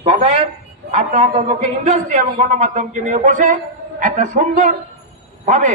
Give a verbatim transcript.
তবে আপনার অন্ততপক্ষে ইন্ডাস্ট্রি এবং গণমাধ্যমকে নিয়ে বসে একটা সুন্দর ভাবে